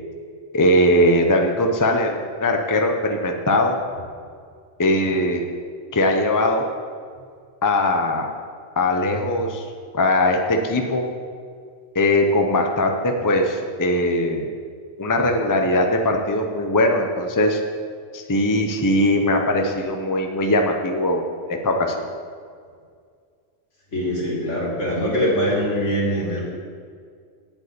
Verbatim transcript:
Eh, David González, un arquero experimentado eh, que ha llevado a, a lejos a este equipo eh, con bastante, pues, eh, una regularidad de partidos muy buena. Entonces, sí, sí, me ha parecido muy, muy llamativo esta ocasión. Sí, sí, claro, esperando que le vaya muy bien en el